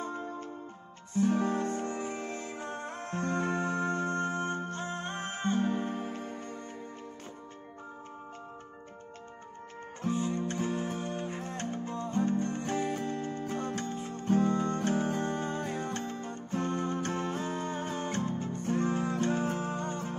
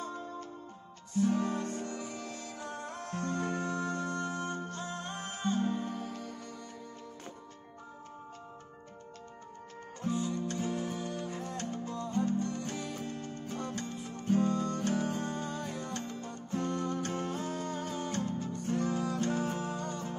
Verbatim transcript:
(no speech)